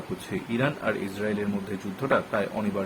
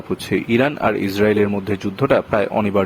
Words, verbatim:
হচ্ছে ইরান আর ইসরায়েলের মধ্যে যুদ্ধটা প্রায় অনিবার্য।